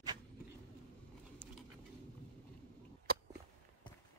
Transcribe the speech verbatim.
(no speech)